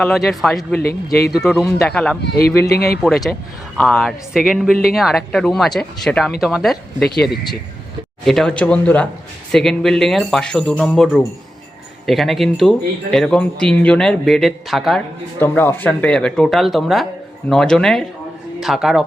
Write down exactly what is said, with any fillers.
লজের first building যেই দুটো room দেখালাম এই বিল্ডিংয়েই পড়েছে, আর সেকেন্ড বিল্ডিংয়ে আর একটা রুম আছে সেটা আমি তোমাদের দেখিয়ে দিচ্ছি। এটা হচ্ছে বন্ধুরা সেকেন্ড বিল্ডিংয়ের পাঁচশো দু নম্বর রুম। এখানে কিন্তু এরকম তিনজনের বেডের থাকার তোমরা অপশান পেয়ে যাবে। টোটাল তোমরা নজনের থাকার